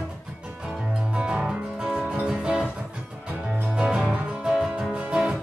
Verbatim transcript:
(no speech)